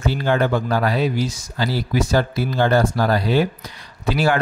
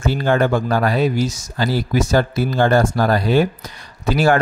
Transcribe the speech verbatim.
तीन गाड्या बघणार आहे. वीस आणि एकवीसच्या तीन गाड्या असणार आहे. तिन्ही गाड्या